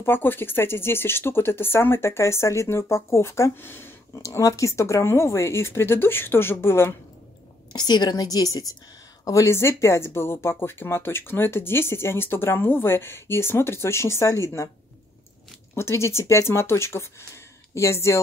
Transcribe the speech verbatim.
Упаковки, кстати, десять штук. Вот это самая такая солидная упаковка. Мотки сто граммовые. И в предыдущих тоже было в Северной десять. В Ализе пять было в упаковке моточек. Но это десять, и они сто граммовые. И смотрится очень солидно. Вот видите, пять моточков я сделала.